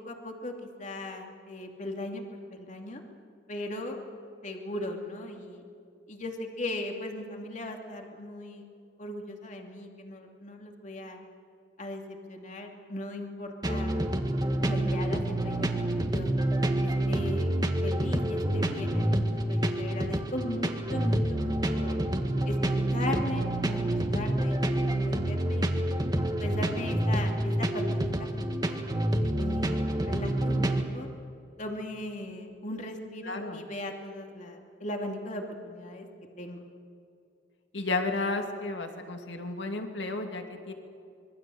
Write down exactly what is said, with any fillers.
Poco a poco, quizá, eh, peldaño por peldaño, pero seguro, ¿no? Y y yo sé que, pues, mi familia va a estar muy orgullosa de mí, que no no los voy a a decepcionar, no importa lo que haga, siempre y cuando yo esté feliz y esté bien. Entonces, pues, te agradezco mucho, mucho, mucho escucharme, escucharme, entenderme y, pues, darme esa esa palmadita para que relaje un poco, tome un respiro y Claro. vea todas las el abanico de oportunidades que tengo. Y ya verás que vas a conseguir un buen empleo, ya que tie